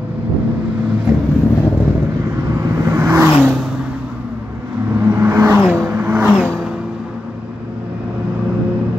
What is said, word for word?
(no speech)